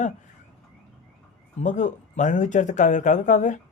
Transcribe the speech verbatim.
मग मला विचारतं काव्य काव्य काव्य